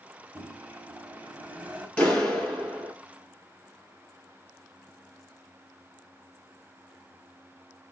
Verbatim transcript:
(no speech)